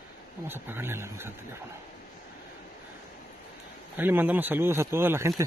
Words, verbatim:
Vamos a apagarle la luz al teléfono. Ahí le mandamos saludos a toda la gente